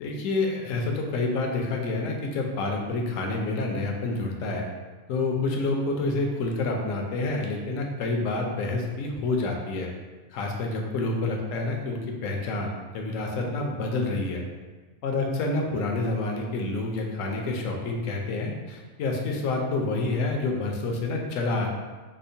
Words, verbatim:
देखिए, ऐसा तो कई बार देखा गया है ना कि जब पारंपरिक खाने में ना नयापन जुड़ता है, तो कुछ लोग को तो इसे खुलकर अपनाते हैं, लेकिन ना कई बार बहस भी हो जाती है। खासकर जब को लोगों को लगता है ना कि उनकी पहचान या विरासत ना बदल रही है। और अक्सर ना पुराने ज़माने के लोग या खाने के शौकीन कहते हैं कि असली स्वाद तो वही है जो बरसों से ना चला आ